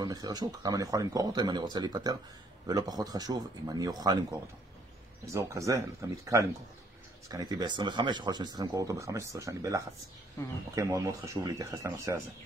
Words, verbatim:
במחיר השוק, כמה אני יכול למכור אותו אם אני רוצה להיפטר, ולא פחות חשוב אם אני אוכל למכור אותו. אזור כזה, לא תמיד קל למכור אותו. אז קניתי ב-עשרים וחמש, יכול להיות שאני צריך למכור אותו ב-חמש עשרה, שאני בלחץ. אוקיי, מאוד מאוד חשוב להתייחס לנושא הזה.